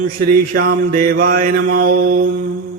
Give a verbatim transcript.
श्री श्याम देवाय नमः। ओम